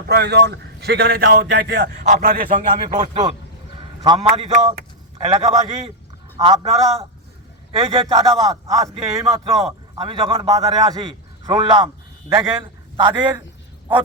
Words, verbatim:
প্রয়োজন সেখানে দাওয়াত যাইতে আপনাদের সঙ্গে আমি প্রস্তুত। সম্মানিত এলাকাবাসী, আপনারা এই যে চাঁদাবাজ, আজকে এইমাত্র আমি যখন বাজারে আসি শুনলাম, দেখেন তাদের